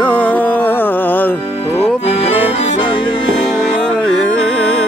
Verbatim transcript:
Oh,